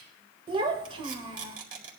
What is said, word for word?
Your turn.